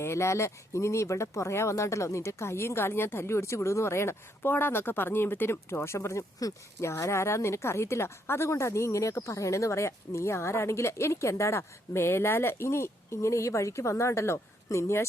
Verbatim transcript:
മേലാല് ഇനി നീ ഇവളുടെ പുറകെ വന്നാണ്ടല്ലോ നിന്റെ കൈയും കാലും ഞാൻ തല്ലി ഒടിച്ചു വിടുമെന്ന് പറയണം. പോടാന്നൊക്കെ പറഞ്ഞു കഴിയുമ്പത്തേനും രോഷൻ പറഞ്ഞു, ഞാൻ ആരാന്ന് നിനക്കറിയത്തില്ല, അതുകൊണ്ടാ നീ ഇങ്ങനെയൊക്കെ പറയണെന്ന് പറയാ. നീ ആരാണെങ്കിൽ എനിക്ക് എന്താടാ, മേലാല് ഇനി ഇങ്ങനെ ഈ വഴിക്ക് വന്നാണ്ടല്ലോ നിന്നെ